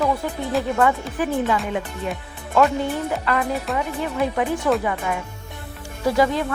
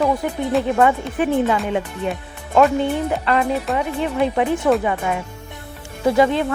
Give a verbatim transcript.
तो उसे पीने के बाद इसे नींद आने लगती है और नींद आने पर ये वहीं पर ही सो जाता है। तो जब ये